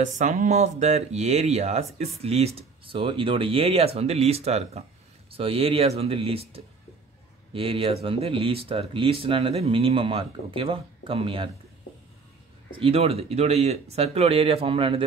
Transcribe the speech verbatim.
The sum of their areas is least. So இதோட areas வந்து least-ஆ இருக்கான். So areas வந்து least. Areas வந்து least-ஆ இருக்கு. Least-னா என்னது minimum-ஆ இருக்கு. ஓகேவா? கம்மியா இருக்கு. இதோடது இதோட சர்க்கிளோட ஏரியா ஃபார்முலா என்னது?